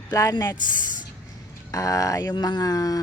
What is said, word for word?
planets, uh, yung mga